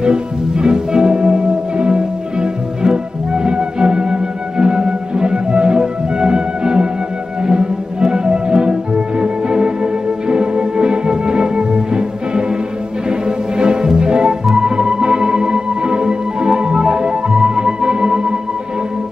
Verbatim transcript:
(no speech)